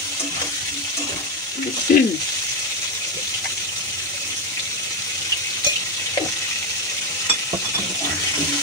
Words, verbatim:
(no speech)